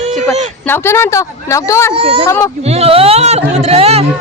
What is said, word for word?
Naugtunan to. Naugtunan. Kamu. Oh, putra.